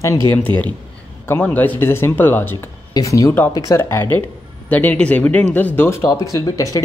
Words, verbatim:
and game theory. Come on guys, it is a simple logic. If new topics are added, then it is evident that those topics will be tested